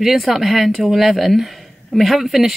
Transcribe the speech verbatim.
We didn't start my hair until eleven, and we haven't finished